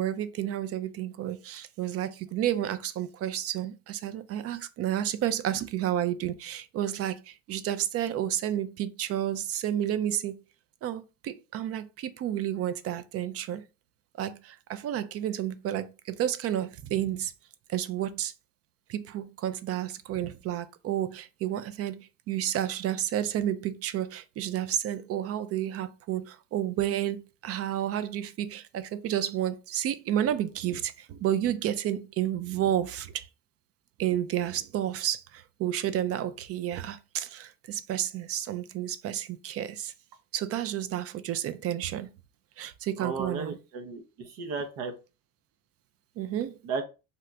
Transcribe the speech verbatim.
everything, how is everything going? It was like you couldn't even ask some question. I said, I asked, now I was supposed to ask you, how are you doing? It was like, you should have said, oh, send me pictures, send me, let me see. No, pe- I'm like, people really want that attention. Like, I feel like giving some people, like, if those kind of things is what people consider as green flag. Oh, he wanted you sa- should have said, send me a picture. You should have said, oh, how did it happen? Or when, how, how did you feel? Like some people just want see, it might not be gift, but you getting involved in their stuffs will show them that okay, yeah, this person is something, this person cares. So that's just that for just intention. So you can go Oh, on let me now. tell you, you see that type, Mm-hmm. that